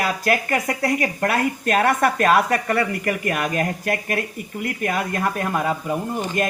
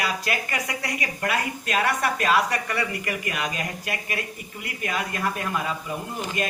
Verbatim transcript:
आप चेक कर सकते हैं कि बड़ा ही प्यारा सा प्याज का कलर निकल के आ गया है। चेक करें, इक्वली प्याज यहाँ पे हमारा ब्राउन हो गया है।